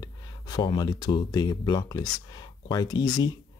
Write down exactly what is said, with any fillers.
formally to the block list. Quite easy.